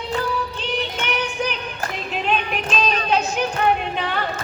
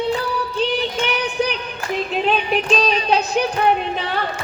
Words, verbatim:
cigarette के कश भरना